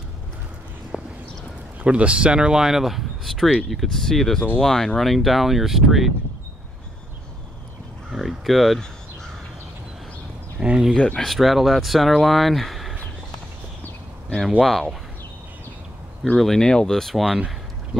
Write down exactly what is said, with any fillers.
Go to the center line of the street. You could see there's a line running down your street. Very good. And you get straddle that center line. And wow, we really nailed this one.